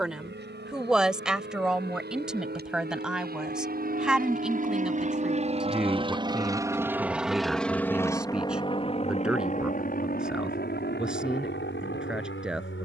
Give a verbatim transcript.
Burnham, who was, after all, more intimate with her than I was, had an inkling of the truth. To do what came to be called later in the famous speech, the dirty work of the South, was seen in the tragic death